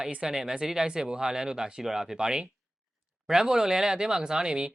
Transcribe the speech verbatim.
အေးဆန်နဲ့မန်စီးတီးတိုက်စစ်မှုဟာလန်တို့သာရှိတော့တာဖြစ်ပါတယ်။ Brentford လိုလဲလဲအသင်းမှာကစားနေပြီး